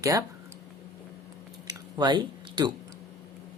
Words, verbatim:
cap y two.